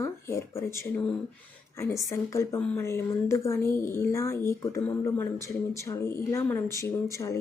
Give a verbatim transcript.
ఏర్పరచను. ఆయన సంకల్పం మనల్ని ముందుగానే ఇలా ఈ కుటుంబంలో మనం జన్మించాలి, ఇలా మనం జీవించాలి,